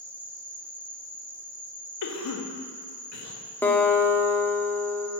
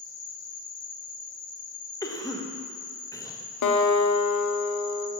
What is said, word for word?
(no speech)